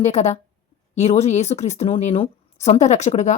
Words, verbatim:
They కదా. ఈరోజు యేసుక్రీస్తును నేను సొంత రక్షకుడిగా